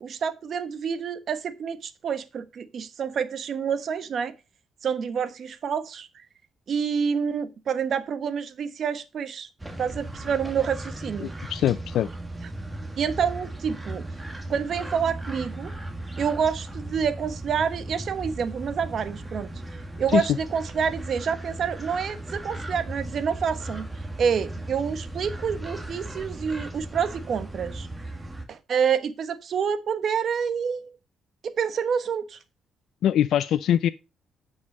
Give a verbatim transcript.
o Estado podendo vir a ser punidos depois, porque isto são feitas simulações, não é? São divórcios falsos e hum, podem dar problemas judiciais depois. Estás a perceber o meu raciocínio? Percebo, percebo. E então, tipo, quando vêm falar comigo, eu gosto de aconselhar, este é um exemplo, mas há vários, pronto. Eu sim, gosto sim. de aconselhar e dizer, já pensaram, não é desaconselhar, não é dizer não façam. É, eu explico os benefícios e os prós e contras. Uh, e depois a pessoa pondera e, e pensa no assunto. Não, e faz todo sentido.